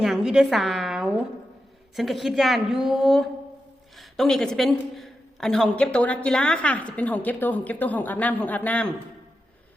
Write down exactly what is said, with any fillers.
อย่างอยู่ได้สาวฉันก็คิดย่านอยู่ตรงนี้ก็จะเป็นอันห้องเก็บโต๊ะนักกีฬาค่ะจะเป็นห้องเก็บโต๊ะห้องเก็บโต๊ะห้องอาบน้ำห้องอาบน้